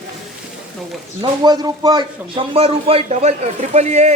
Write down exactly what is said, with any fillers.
नव्वद रुपये, शंभर रुपये, डबल ट्रिपल ए